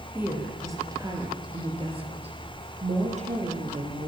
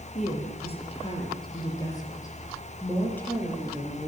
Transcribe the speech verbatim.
Here is the current in the desert, more terrible than